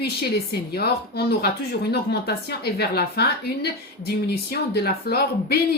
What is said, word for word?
Puis chez les seniors, on aura toujours une augmentation et vers la fin, une diminution de la flore bénigne.